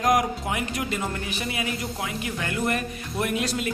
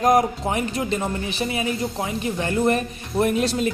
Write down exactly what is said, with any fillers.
और कॉइन की जो डिनोमिनेशन यानी जो कॉइन की वैल्यू है वो इंग्लिश में